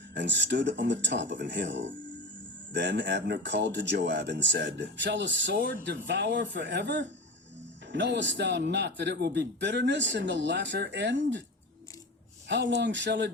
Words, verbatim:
and stood on the top of an hill. Then Abner called to Joab and said, Shall the sword devour forever? Knowest thou not that it will be bitterness in the latter end? How long shall it